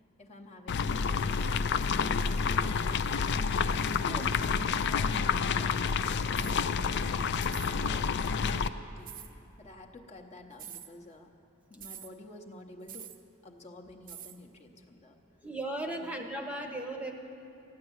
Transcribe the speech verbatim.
if I'm having but I had to cut that down because uh, my body was not able to absorb any of the nutrients from the Here in Hyderabad, you know, there